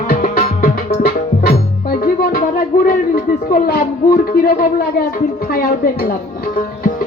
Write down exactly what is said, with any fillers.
জীবন ভরা গুড়ের বিজনেস করলাম, গুড় কিরকম লাগে একদিন খায়াও দেখলাম না।